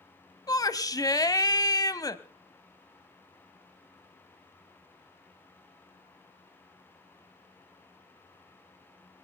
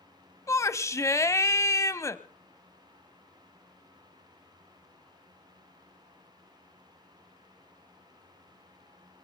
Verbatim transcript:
For shame!